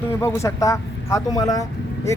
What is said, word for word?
तुम्ही बघू शकता. हा तुम्हाला एक